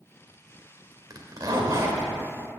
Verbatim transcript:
(no speech)